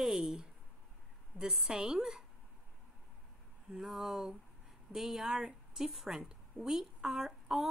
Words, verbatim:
A the same? No, they are different. We are all